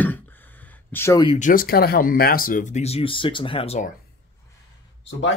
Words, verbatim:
and show you just kind of how massive these used six and a halves are. So by